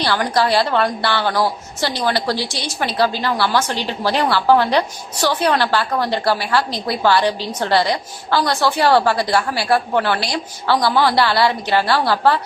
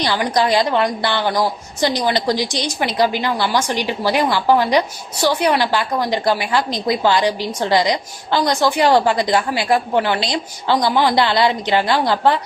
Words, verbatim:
அவனுக்காகயாவது வாழ்ந்தாகணும், so நீ உனக்கு கொஞ்சம் சேஞ்ச் பண்ணிக்க அப்படின்னு அவங்க அம்மா சொல்லிட்டு இருக்கும் போதே அவங்க அப்பா வந்து சோஃபியா உன்னை பார்க்க வந்திருக்கா மெஹாக், நீ போய் பாரு அப்படின்னு சொல்றாரு. அவங்க சோஃபியாவை பார்க்கறதுக்காக மெஹாக் போன உடனே அவங்க அம்மா வந்து அழ ஆரம்பிக்கிறாங்க. அவங்க அப்பா